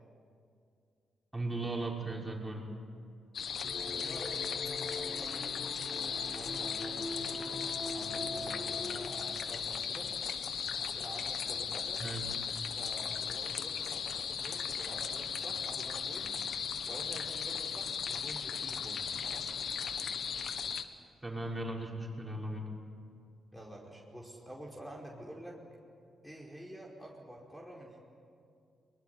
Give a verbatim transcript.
الحمد لله والله بخير زي الفل. يعني على كده تلعب واحدة بالمضرب. ماشي. فلو انت دلوقتي خلاص خدت البوينت بتبقى ضربت صح بعد ضرب بوينت، لو انت التاني ضربت صح البوينت بتيجي بوينت. تمام. تمام يلا مفيش مشكلة يلا بينا. يلا يا باشا، بص اول سؤال عندك بيقول لك ايه هي اكبر قارة من